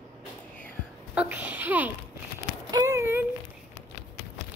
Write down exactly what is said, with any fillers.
Okay. And